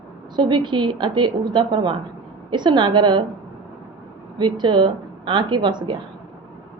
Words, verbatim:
ਸੁਭੀਖੀ ਅਤੇ ਉਸ ਦਾ ਪਰਿਵਾਰ ਇਸ ਨਗਰ ਵਿੱਚ ਆ ਕੇ ਵਸ ਗਿਆ।